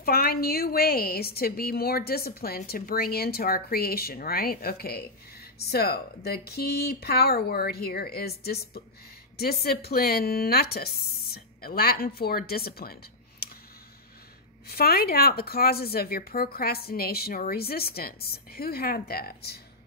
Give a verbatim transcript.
find new ways to be more disciplined to bring into our creation, right? Okay, so the key power word here is dis disciplinatus, Latin for disciplined. Find out the causes of your procrastination or resistance. Who had that?